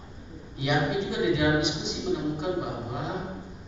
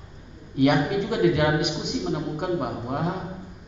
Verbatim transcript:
Yakni juga di dalam diskusi menemukan bahwa